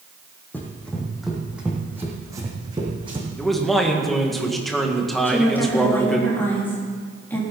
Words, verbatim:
It was my influence which turned the tide against Robert Goodman.